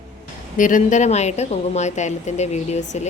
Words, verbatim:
നിരന്തരമായിട്ട് കുങ്കുമ തൈലത്തിൻ്റെ വീഡിയോസിൽ